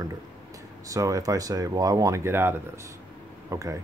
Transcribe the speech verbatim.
So if I say, well, I want to get out of this, okay,